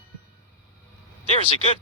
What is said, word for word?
There's a good